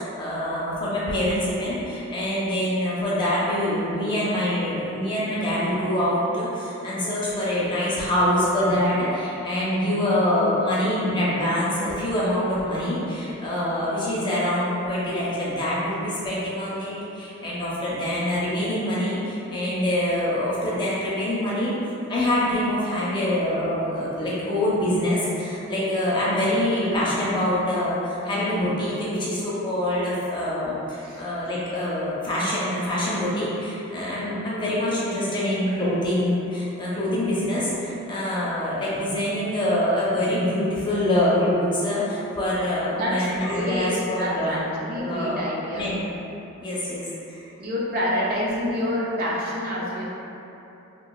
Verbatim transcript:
uh, for my parents even. And then uh, for that, uh, me and my me and my dad will go out and search for a nice house for that, and give uh, money in advance, a few amount of money, uh, which is around twenty lakhs, like that we'll be spending on it. And after then uh, remaining money, and uh, after that remaining money, I had dream of having a uh, like own business. Like uh, I'm very passionate about uh, having a boutique, which is so called uh, uh, like uh, fashion fashion boutique. I'm, I'm very much interested in clothing uh, clothing business, uh, like designing uh, a very beautiful uh, clothes uh, for uh, That's men as well as really, for that's uh, actually a great uh, idea. men. Yes, yes. You're prioritizing your passion as well.